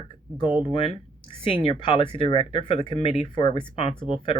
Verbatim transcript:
Goldwyn, Senior Policy Director for the Committee for Responsible Federal